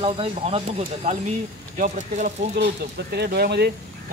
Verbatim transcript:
लावताना भावनात्मक होतं. काल मी जेव्हा प्रत्येकाला फोन करत होतो, प्रत्येकाच्या डोळ्यामध्ये